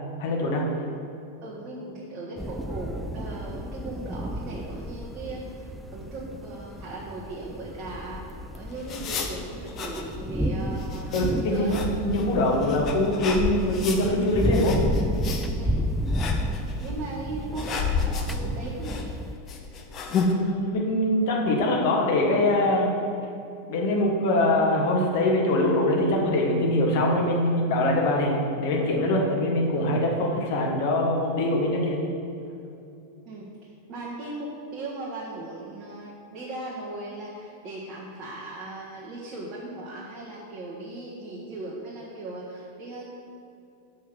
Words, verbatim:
Hay là chỗ nào? Ừ, mình cũng thích ở cái phố cổ, ờ, cái vùng đó mình thấy có nhiều cái ẩm thực ờ, khá là nổi tiếng với cả có nhiều cái địa điểm để ờ, Ừ, cái cái cái khu đó là khu đi đi du lịch đấy không? ừ. Nhưng mà cái khu đó ở đây thì Mình chắc thì chắc là có để cái ờ, bên cái mục ờ, homestay với chỗ lưu trú đấy thì chắc là để mình tìm hiểu sau rồi mình mình bảo lại cho bạn này để mình kiếm nó luôn tại vì mình cũng hay đặt phòng khách sạn cho đi của mình đó chứ. ừ. Bạn cái mục tiêu mà bạn muốn ờ, đi ra Hà Nội là để khám phá ờ, lịch sử văn hóa hay là kiểu đi nghỉ dưỡng hay là kiểu đi